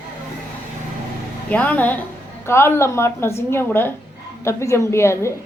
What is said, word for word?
யானை காலில் மாட்டின சிங்கம் கூட தப்பிக்க முடியாது.